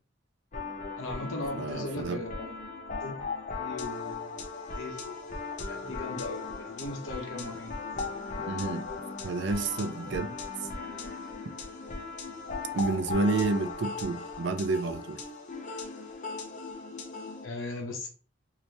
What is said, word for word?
انا عامه اه كنت عايز آه، اقول لك فده آه، دي دي دي جامده قوي، دي مستوى كده معين. مهم. فده لسه بجد بالنسبة لي من توب تو بعد ديف على طول. آه بس